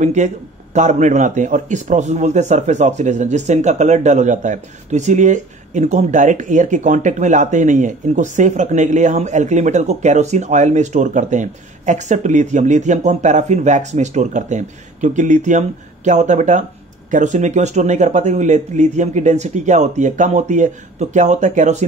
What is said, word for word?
इनके कार्बोनेट बनाते हैं और इस प्रोसेस को बोलते हैं सरफेस ऑक्सीडेशन, जिससे इनका कलर डल हो जाता है। तो इसीलिए इनको हम डायरेक्ट एयर के कांटेक्ट में लाते ही नहीं है। इनको सेफ रखने के लिए हम एल्कली मेटल को केरोसिन ऑयल में स्टोर करते हैं, एक्सेप्ट लिथियम। लिथियम को हम पैराफिन वैक्स में स्टोर करते हैं, क्योंकि लिथियम क्या होता है बेटा, केरोसिन में क्यों स्टोर नहीं कर पाते, क्योंकि लिथियम की डेंसिटी क्या होती है, कम होती है। तो क्या होता है, केरोसिन